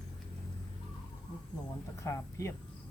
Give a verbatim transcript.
ลูกหนอนตะขาบเพียบ